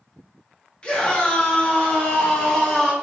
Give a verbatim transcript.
(no speech)